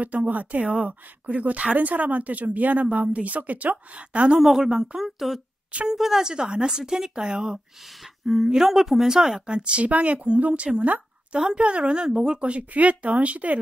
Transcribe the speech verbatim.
것 같아요. 그리고 다른 사람한테 좀 미안한 마음도 있었겠죠? 나눠 먹을 만큼 또 충분하지도 않았을 테니까요. 음, 이런 걸 보면서 약간 지방의 공동체 문화? 또 한편으로는 먹을 것이 귀했던 시대를